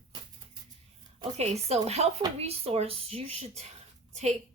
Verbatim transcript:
Okay, so helpful resource you should take